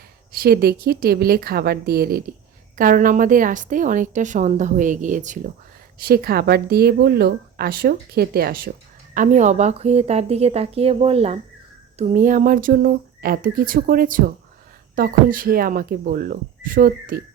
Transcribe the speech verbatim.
সে দেখি টেবিলে খাবার দিয়ে রেডি, কারণ আমাদের আসতে অনেকটা সন্ধ্যা হয়ে গিয়েছিল। সে খাবার দিয়ে বলল, আসো খেতে আসো। আমি অবাক হয়ে তার দিকে তাকিয়ে বললাম, তুমি আমার জন্য এত কিছু করেছো? তখন সে আমাকে বলল, সত্যি